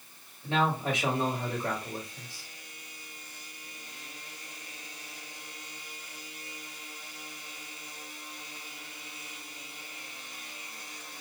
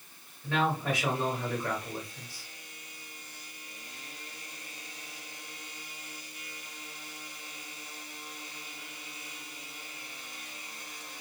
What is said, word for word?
Now I shall know how to grapple with this.